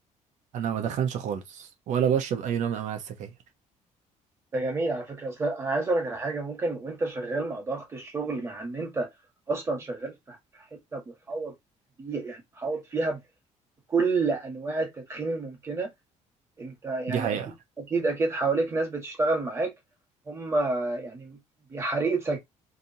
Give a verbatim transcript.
انا ما بدخنش خالص ولا بشرب اي نوع من انواع السجاير. ده جميل على فكرة. أصل أنا عايز أقول لك على حاجة، ممكن وأنت شغال مع ضغط الشغل، مع إن أنت أصلا شغال في في حتة محاوط بيه، يعني محاوط فيها بكل أنواع التدخين الممكنة. أنت دي يعني أكيد حقيقة. أكيد أكيد حواليك ناس بتشتغل معاك، هم يعني بحريقة